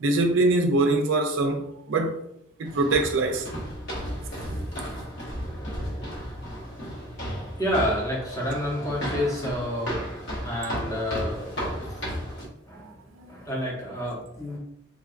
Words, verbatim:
Discipline is boring for some, but it protects life. Yeah, like sudden unconscious uh, and uh, uh, like uh,